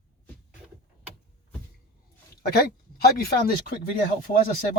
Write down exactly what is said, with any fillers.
Okay, hope you found this quick video helpful. As I said,